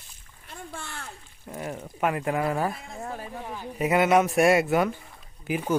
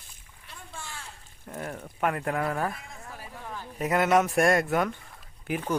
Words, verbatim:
পানিতে নামে না, এখানে নামছে একজন বীরপুর।